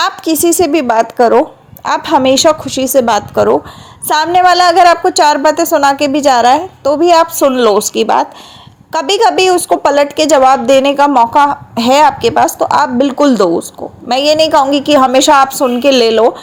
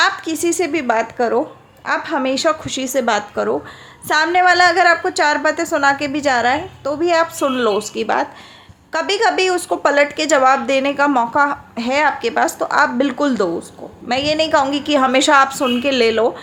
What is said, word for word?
आप किसी से भी बात करो, आप हमेशा खुशी से बात करो। सामने वाला अगर आपको चार बातें सुना के भी जा रहा है तो भी आप सुन लो उसकी बात। कभी कभी उसको पलट के जवाब देने का मौका है आपके पास तो आप बिल्कुल दो उसको। मैं ये नहीं कहूँगी कि हमेशा आप सुन के ले लो,